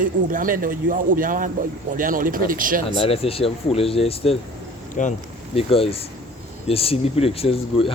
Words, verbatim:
ou bien mais you are ou bien on they are only predictions. And I let you share full J still. Can. Because you see the predictions go